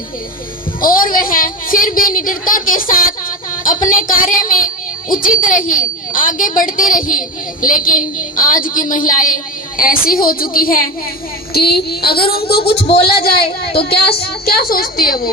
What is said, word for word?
और वह फिर भी निडरता के साथ अपने कार्य में उचित रही, आगे बढ़ती रही। लेकिन आज की महिलाएं ऐसी हो चुकी है कि अगर उनको कुछ बोला जाए तो क्या क्या सोचती है वो।